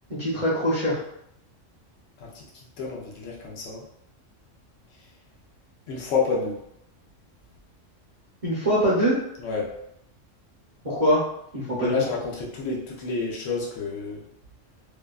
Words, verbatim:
Un titre accrocheur. Un titre qui te donne envie de lire comme ça. Une fois, pas deux. Une fois, pas deux? Ouais. Pourquoi? Une fois, pas deux. Là, j'ai raconté tous les, toutes les choses que